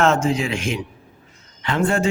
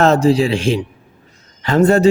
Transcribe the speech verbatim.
দুই জের হিন, হামজা